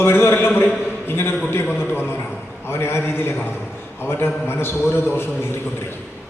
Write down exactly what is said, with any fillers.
വരുന്നവരെല്ലാം പറയും ഇങ്ങനെ ഒരു കുട്ടിയെ കൊന്നിട്ട് വന്നവനാണ്, അവനെ ആ രീതിയിലേ കാണുന്നു. അവൻ്റെ മനസ്സ് ഓരോ ദോഷവും നേരിക്കൊണ്ടിരിക്കും.